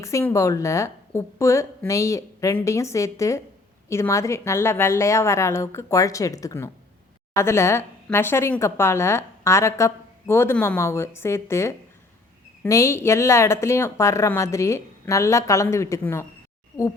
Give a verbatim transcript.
Mixing பவுலில் உப்பு நெய் ரெண்டையும் சேர்த்து இது மாதிரி நல்லா வெள்ளையாக வர அளவுக்கு குழச்சி எடுத்துக்கணும். அதில் மெஷரிங் கப்பால் அரை கப் கோதுமை மாவு சேர்த்து நெய் எல்லா இடத்துலையும் படுற மாதிரி நல்லா கலந்து விட்டுக்கணும். உப்பு